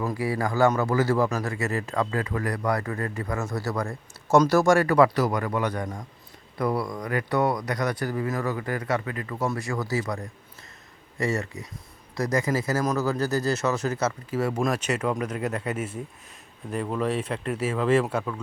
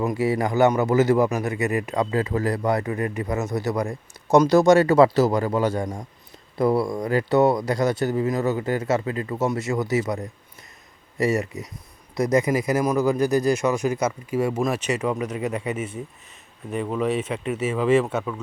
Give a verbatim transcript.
এবং কি না হলে আমরা বলে দেবো আপনাদেরকে রেট আপডেট হলে, বা একটু রেট ডিফারেন্স হতে পারে, কমতেও পারে একটু বাড়তেও পারে, বলা যায় না। তো রেট তো দেখা যাচ্ছে বিভিন্ন রকেটের কার্পেট একটু কম বেশি হতেই পারে, এই আর কি। তো দেখেন এখানে মনে করেন যে যে সরাসরি কার্পেট কীভাবে বোনাচ্ছে এটাও আপনাদেরকে দেখাই দিয়েছি। এগুলো এই ফ্যাক্টরিতে এইভাবেই কার্পেটগুলো